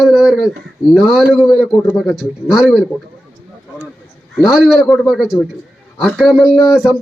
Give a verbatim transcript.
నాలుగు వేల కోట్ల రూపాయలు ఖర్చు పెట్టింది నాలుగు వేల కోట్ల నాలుగు వేల కోట్ల రూపాయలు ఖర్చు పెట్టింది అక్రమంగా